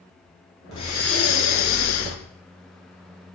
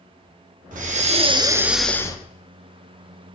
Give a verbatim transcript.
(no speech)